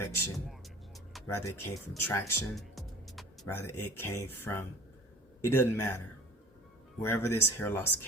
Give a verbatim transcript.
direction, rather it came from traction, rather it came from, it doesn't matter. Wherever this hair loss